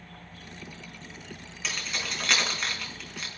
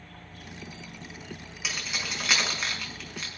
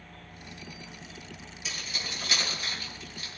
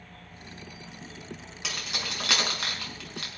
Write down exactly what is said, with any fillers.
(no speech)